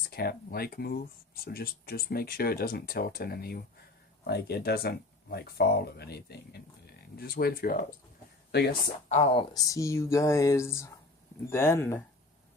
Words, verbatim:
cat like move, so just just make sure it doesn't tilt in any, like it doesn't like fall or anything, and, and just wait a few hours. I guess I'll see you guys then.